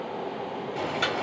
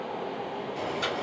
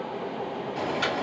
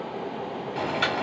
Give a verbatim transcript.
(no speech)